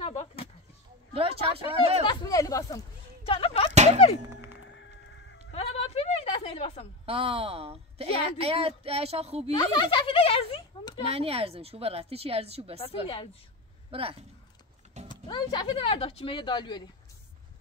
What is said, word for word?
bakın. Dur çarşı. Ne bas bir eli basım. Canım bak bir. Bana bak bir ders eli basım. Ha. Eğer eşya خوبی. Nasıl şafile yerzi? Ne ne yerzim şu var. Ateşi yerzi şu bas. Nasıl yerzi şu? Bırak. Ben şafile ver daçmaya dalıyor.